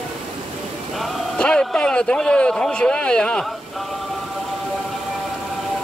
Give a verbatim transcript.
太棒了，同学同学爱哈！